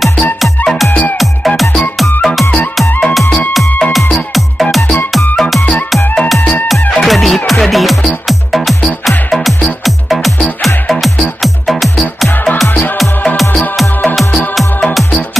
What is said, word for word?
Pradeep, Pradeep.